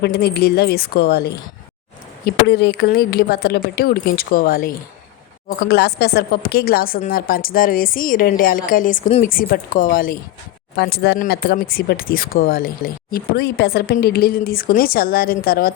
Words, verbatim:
పిండిని ఇడ్లీలో వేసుకోవాలి. ఇప్పుడు ఈ రేకుల్ని ఇడ్లీ పాత్రలో పెట్టి ఉడికించుకోవాలి. ఒక గ్లాస్ పెసరపప్పుకి గ్లాసున్నర పంచదార వేసి రెండు యాలక్కాయలు వేసుకుని మిక్సీ పట్టుకోవాలి. పంచదారని మెత్తగా మిక్సీ పట్టి తీసుకోవాలి. ఇప్పుడు ఈ పెసరపిండి ఇడ్లీని తీసుకుని చల్లారిన తర్వాత